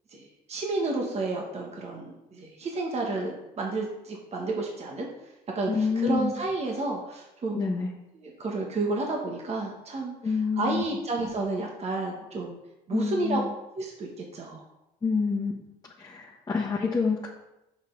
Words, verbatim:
이제 시민으로서의 어떤 그런 이제 희생자를 만들지 만들고 싶지 않은 약간 그런 음. 사이에서 좀 네네. 이제 그거를 교육을 하다 보니까 참 음. 아이의 입장에서는 약간 좀 모순이라고 음. 느낄 수도 있겠죠. 음. 아 아이도 그